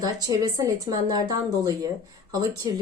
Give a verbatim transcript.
Çevresel etmenlerden dolayı hava kirliliği